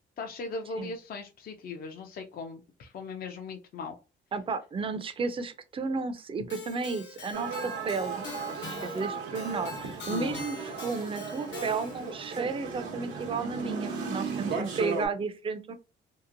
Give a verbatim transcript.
está cheio de avaliações Sim. positivas, não sei como, porque o meu é mesmo muito mau. Ah pá, não te esqueças que tu não... Se... E depois também é isso, a nossa pele, não se esqueça deste pormenor, o mesmo perfume na tua pele não cheira exatamente igual na minha, porque nós temos um pH diferente.